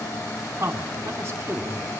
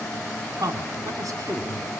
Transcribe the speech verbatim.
Ah, that was cool.